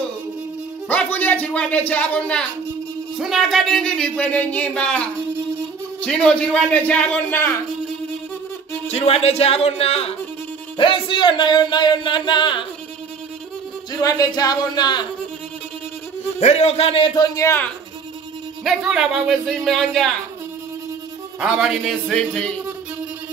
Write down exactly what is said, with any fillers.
Wafunye chirwande chabona Sunaka dindi dikwene nyimba Chino chirwande chabona Chirwande chabona Esi yona yona yona na Chirwande chabona Erioka netonya Netula wawezi manga Abari nesente